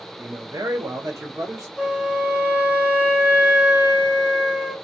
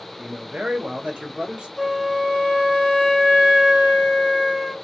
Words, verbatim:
You know very well that your brother's...